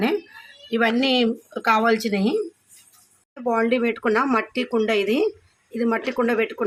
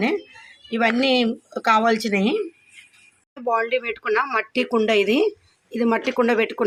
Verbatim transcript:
ఇవన్నీ కావాల్సినవి. బాండీ పెట్టుకున్న మట్టి కుండ, ఇది ఇది మట్టి కుండ పెట్టుకున్న